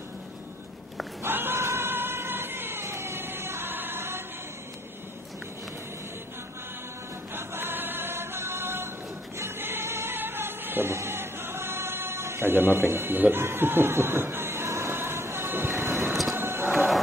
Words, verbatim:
Coba aja nothing.